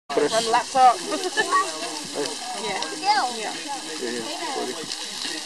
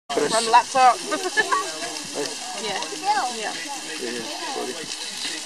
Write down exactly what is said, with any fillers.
On laptop. Yeah. Yeah. Yeah, sorry.